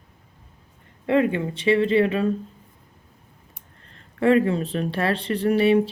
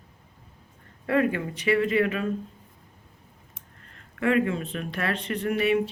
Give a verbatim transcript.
Örgümü çeviriyorum. Örgümüzün ters yüzündeyim.